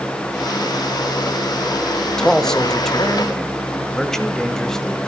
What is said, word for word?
Tall soldier terror, lurching dangerously.